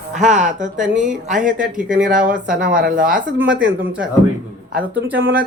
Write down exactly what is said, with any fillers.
हा तर त्यांनी आहे त्या ठिकाणी राहावं, सणावाराला असंच मत आहे तुमचं. आता तुमच्या मुलात